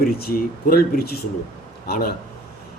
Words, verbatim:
பிரித்து குரல் பிரித்து சொல்லுவோம். ஆனால்